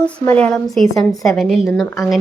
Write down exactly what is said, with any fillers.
Malayalam season സെവനിൽ നിന്നും അങ്ങനെ